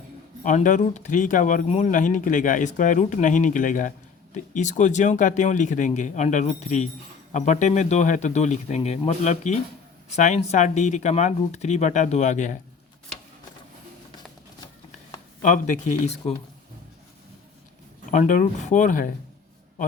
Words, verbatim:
Under root three का वर्गमूल नहीं निकलेगा, स्क्वायर रूट नहीं निकलेगा, तो इसको ज्यों का त्यों लिख देंगे अंडर रूट थ्री। अब बटे में दो है तो दो लिख देंगे, मतलब कि साइन साठ डिग्री का मान रूट थ्री बटा दो आ गया है। अब देखिए इसको अंडर रूट फोर है